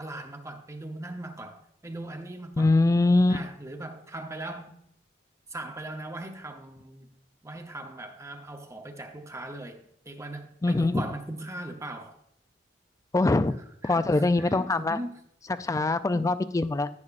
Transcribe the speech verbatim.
ตลาดมาก่อนไปดูนั่นมาก่อนไปดูอันนี้มาก่อนอ่าหรือแบบทำไปแล้วสั่งไปแล้วนะว่าให้ทำว่าให้ทำแบบเอาของไปแจกลูกค้าเลยอีกวันนะไปดูก่อนมันคุ้มค่าหรือเปล่าโอ้พอเถอะอย่างนี้ไม่ต้องทำแล้วชักช้าคนอื่นก็ไม่กินหมดแล้ว